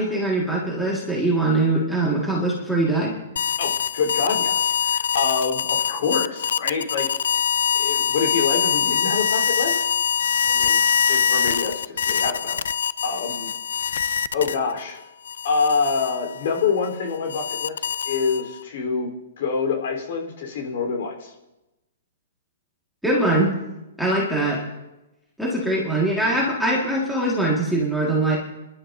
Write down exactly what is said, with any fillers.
Anything on your bucket list that you want to um, accomplish before you die? Oh, good God, yes. Uh, of course, right? Like, it, would it be like if we didn't have a bucket list? I mean, it, or maybe that's just me, I don't know. Um, oh gosh. Uh, number one thing on my bucket list is to go to Iceland to see the Northern Lights. Good one. I like that. That's a great one. Yeah, I've, I've, I've always wanted to see the Northern Lights.